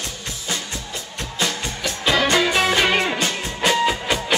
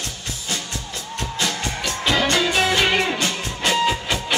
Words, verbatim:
(no speech)